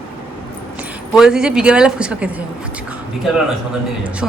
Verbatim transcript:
বলেছি যে বিকেলবেলা ফুচকা খেতে যাবো। ফুচকা বিকেলবেলা না, সন্ধ্যার দিকে যাবো।